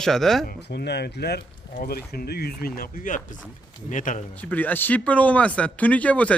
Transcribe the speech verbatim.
Fundamentlar hozirgi kunda yuz mingdan quyapmiz metrdan. Shipr, shipr olmasdan tunika bo'lsa